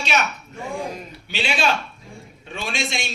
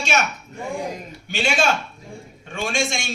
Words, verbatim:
क्या मिलेगा? रोने से नहीं